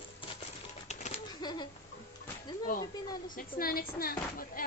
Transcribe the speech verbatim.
Doon na, oh, tinalo si next na, next na. What else?